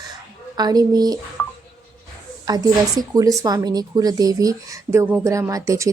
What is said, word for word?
आणि मी आदिवासी कुलस्वामिनी कुलदेवी देवमोगरा मातेची